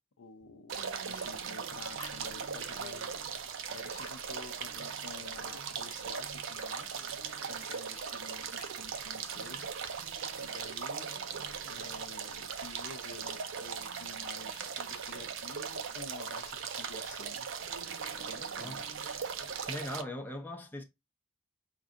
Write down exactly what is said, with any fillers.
O era que a gente continuar com o esporte e tudo mais, então a gente tirou um destino financeiro, e daí o que eu tinha mais criativo com uma baixa de ação. Que legal, eu, eu gosto desse